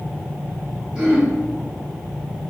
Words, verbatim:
(no speech)